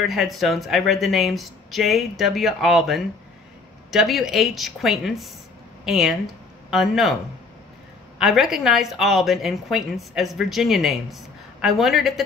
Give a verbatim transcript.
headstones. I read the names J W Alban, W H Quaintance, and Unknown. I recognized Alban and Quaintance as Virginia names. I wondered if the